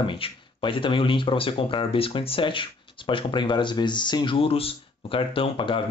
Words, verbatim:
Vai ter também o link para você comprar o B C quarenta e sete. Você pode comprar em várias vezes sem juros, no cartão, pagar